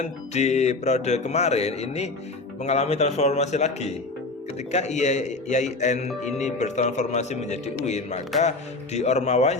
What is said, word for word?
Di periode kemarin ini mengalami transformasi lagi. Ketika I A I N ini bertransformasi menjadi U I N, maka di Ormawanya